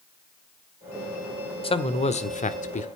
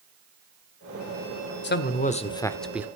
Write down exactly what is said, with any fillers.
Someone was in fact behind